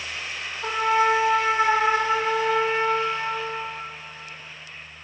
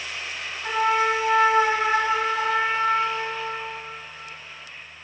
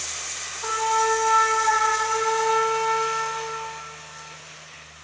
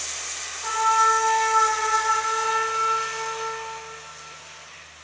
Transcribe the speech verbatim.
(no speech)